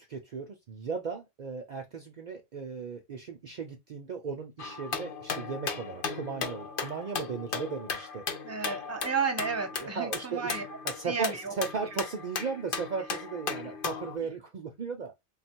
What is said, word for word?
tüketiyoruz ya da, eee, ertesi güne, eee, eşim işe gittiğinde onun iş yerine, işte, yemek olarak kumanya kumanya mı denir, ne denir işte? Eee, a yani evet. Ha, işte, iş Kumanya ha, sefer diyemiyorum. sefer tası diyeceğim de sefer tası değil yani. Tupperware'i kullanıyor da.